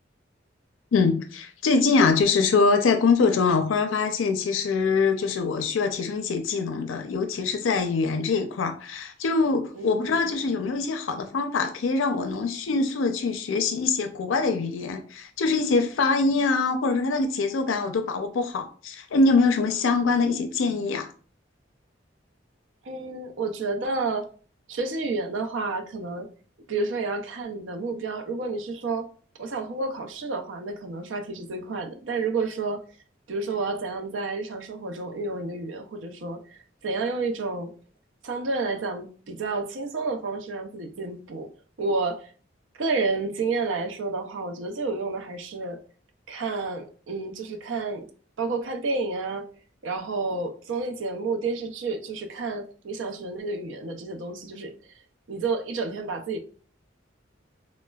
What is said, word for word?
嗯，最近啊，就是说在工作中啊，忽然发现其实就是我需要提升一些技能的，尤其是在语言这一块儿。就我不知道，就是有没有一些好的方法，可以让我能迅速的去学习一些国外的语言，就是一些发音啊，或者说它那个节奏感，我都把握不好。哎，你有没有什么相关的一些建议啊？嗯，我觉得学习语言的话，可能比如说也要看你的目标。如果你是说我想通过考试的话，那可能刷题是最快的。但如果说，比如说我要怎样在日常生活中运用一个语言，或者说怎样用一种相对来讲比较轻松的方式让自己进步，我个人经验来说的话，我觉得最有用的还是看，嗯，就是看，包括看电影啊。然后综艺节目、电视剧，就是看你想学的那个语言的这些东西，就是你就一整天把自己